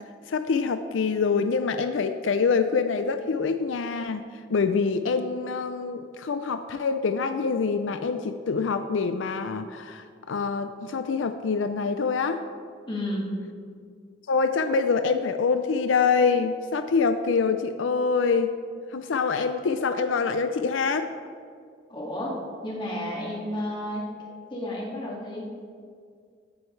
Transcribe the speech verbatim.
Sắp thi học kỳ rồi nhưng mà em thấy cái lời khuyên này rất hữu ích nha. Bởi vì em ờ, không học thêm tiếng Anh hay gì mà em chỉ tự học để mà ờ, sau thi học kỳ lần này thôi á. Ừ. Thôi chắc bây giờ em phải ôn thi đây. Sắp thi học kỳ rồi chị ơi. Hôm sau em thi xong em gọi lại cho chị ha. Ủa, nhưng mà em ờ, khi nào em bắt đầu thi?